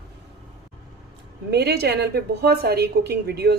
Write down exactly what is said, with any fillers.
मेरे चैनल पे बहुत सारी कुकिंग वीडियोस